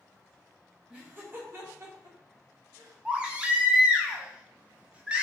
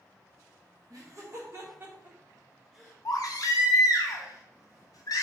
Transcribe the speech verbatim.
(no speech)